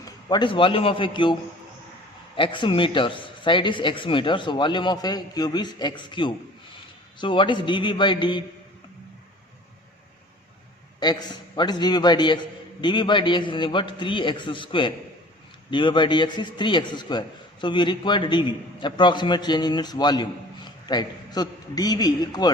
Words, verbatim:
What is volume of a cube? X meters. Side is x meters. So volume of a cube is x cube. So what is dV by dx? What is dV by dx? dV by dx is nothing but three x square. dV by dx is three x square. So we required dV, approximate change in its volume, right? So dV equal